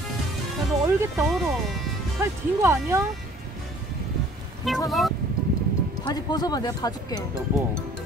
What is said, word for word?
야, 너 얼겠다 얼어. 살 딘 거 아니야? 괜찮아? 바지 벗어봐, 내가 봐줄게. 여보,